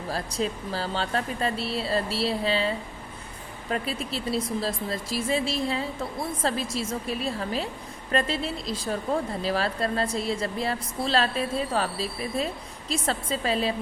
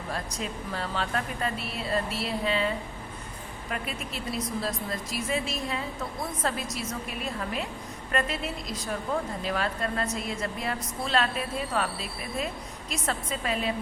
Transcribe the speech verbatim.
अच्छे माता पिता दिए दिए हैं, प्रकृति की इतनी सुंदर सुंदर चीज़ें दी हैं, तो उन सभी चीज़ों के लिए हमें प्रतिदिन ईश्वर को धन्यवाद करना चाहिए। जब भी आप स्कूल आते थे तो आप देखते थे कि सबसे पहले